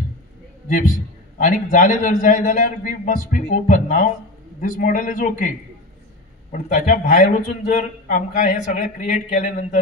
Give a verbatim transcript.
Zips आणि जाले जर जाय जाल्यार we must be open. Now this model is okay, पण ताच्या भायर वचून जर आमकां हे सगळे क्रिएट केले नंतर